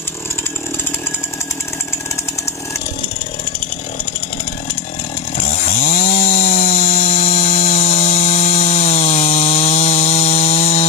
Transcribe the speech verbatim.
(no speech)